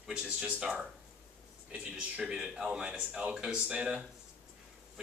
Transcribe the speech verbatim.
which is just our, if you distribute it, L minus L cos theta,